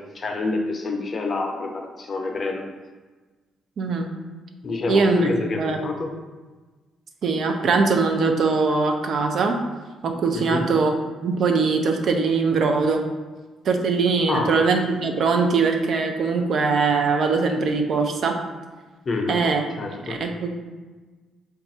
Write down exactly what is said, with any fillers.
Cioè non è più semplice la preparazione, credo. Mhm. Dicevo, Io invece, che hai preparato? sì, a pranzo ho mangiato a casa, ho Mhm. cucinato un po' di tortellini in brodo. Tortellini Ah, naturalmente già pronti perché comunque vado sempre di corsa. mm, E, certo. ecco,